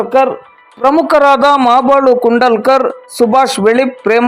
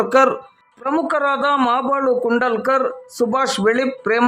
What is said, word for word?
ಪ್ರಮುಖರಾದ ಮಹಾಬಾಳು ಕುಂಡಲ್ಕರ್, ಸುಭಾಷ್ ಬೆಳಿಪ್, ಪ್ರೇಮ